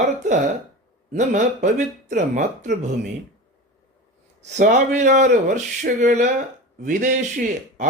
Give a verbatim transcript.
ಭಾರತ ನಮ್ಮ ಪವಿತ್ರ ಮಾತೃಭೂಮಿ. ಸಾವಿರಾರು ವರ್ಷಗಳ ವಿದೇಶಿ